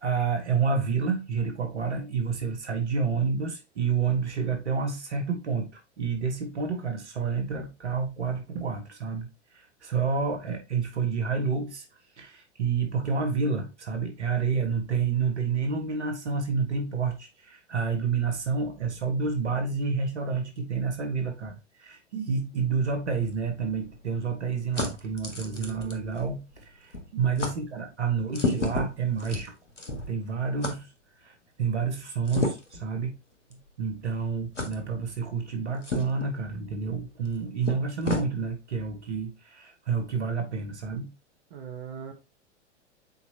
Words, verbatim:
ah, é uma vila, Jericoacoara, e você sai de ônibus e o ônibus chega até um certo ponto. E desse ponto, cara, só entra carro quatro por quatro, sabe? Só é, a gente foi de Hilux e porque é uma vila, sabe? É areia, não tem, não tem nem iluminação, assim, não tem porte. A iluminação é só dos bares e restaurantes que tem nessa vila, cara. E, e dos hotéis, né? Também tem uns hotéis lá, tem um hotelzinho lá legal. Mas assim, cara, a noite lá é mágico. Tem vários, tem vários sons, sabe? Então, dá pra você curtir bacana, cara, entendeu? Com, e não gastando muito, né? Que é o que, é o que vale a pena, sabe? Ah,